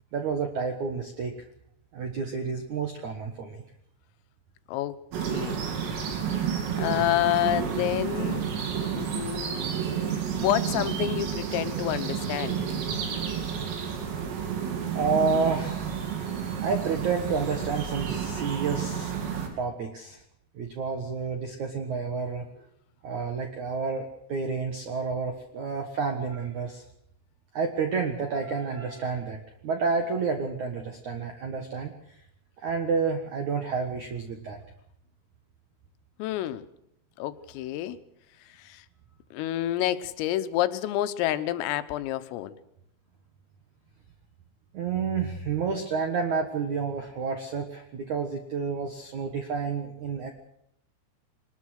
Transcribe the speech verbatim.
That was a typo mistake, which you said is most common for me. Okay. Uh, then, what's something you pretend to understand? Uh, I pretend to understand some serious topics, which was uh, discussing by our uh, like our parents or our uh, family members. I pretend that I can understand that, but I truly I don't understand. I understand, and uh, I don't have issues with that. Hmm. Okay. Mm, next is, what's the most random app on your phone? Mm, most random app will be on WhatsApp because it uh, was notifying in